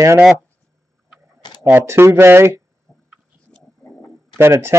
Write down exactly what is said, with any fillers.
Anna, Altuve, Benintendi.